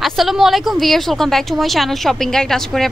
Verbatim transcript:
আসসালামু আলাইকুম viewers, welcome back to my channel shopping guide. আশা করি